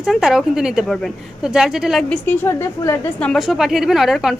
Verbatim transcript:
চান তারাও কিন্তু নিতে পারবেন। তো যার যেটা লাগবে স্ক্রিনশট দিয়ে ফুল অ্যাড্রেস নাম্বার সহ পাঠিয়ে দেবেন, অর্ডার কনফার্ম